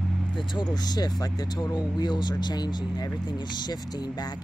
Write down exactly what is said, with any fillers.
the total shift, like the total wheels are changing. Everything is shifting back